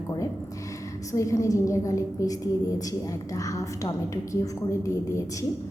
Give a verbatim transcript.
করে। সো এখানে ginger garlic paste দিয়ে দিয়েছি, একটা হাফ টমেটো কিউব করে দিয়ে দিয়েছি,